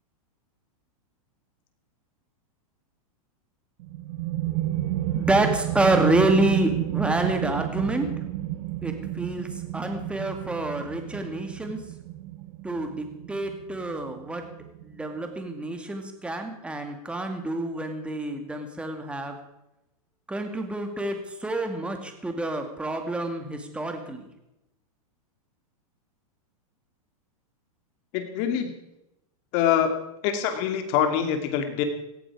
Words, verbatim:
That's a really valid argument. It feels unfair for richer nations to dictate uh, what developing nations can and can't do when they themselves have contributed so much to the problem historically. It really, uh, it's a really thorny ethical debate.